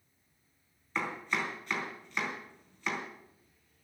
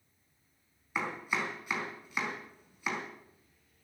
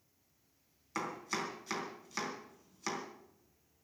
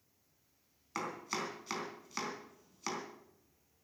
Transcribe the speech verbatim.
(no speech)